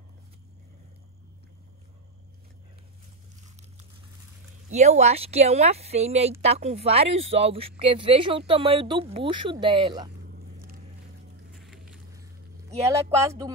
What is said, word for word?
E eu acho que é uma fêmea e tá com vários ovos, porque vejam o tamanho do bucho dela. E ela é quase do